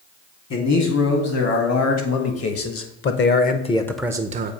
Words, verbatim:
In these rooms there are large mummy cases, but they are empty at the present time.